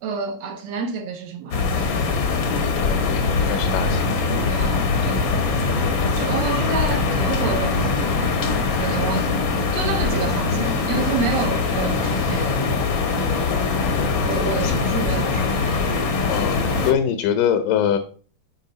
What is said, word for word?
呃，Atlantic 是什么？应该是大西洋。哦，是在德国的，有点忘记了，就那么几个航线，因为它没有呃那个，我我是不是没有？所以你觉得呃，